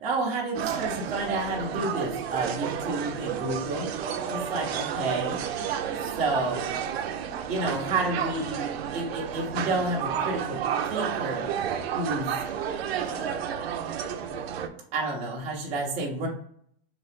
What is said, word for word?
oh, how did this person find out how to do this? Uh, YouTube and Google. It's like, okay, so, you know, how do we, if, if, if we don't have a critical thinker who's, I don't know, how should I say,